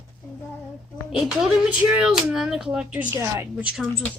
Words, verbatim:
Eight building materials, and then the collector's guide, which comes with